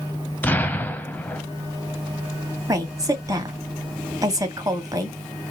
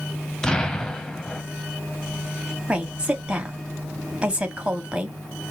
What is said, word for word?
Pray, sit down, I said coldly.